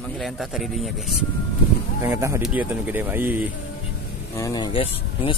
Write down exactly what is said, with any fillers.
Mengelentas tadi dinya guys. Tengah-tengah di dia tuh gede mai. Nah nih guys, ini